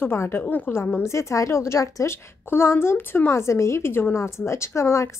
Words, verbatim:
su bardağı un kullanmamız yeterli olacaktır. Kullandığım tüm malzemeyi videomun altında açıklamalar kısmında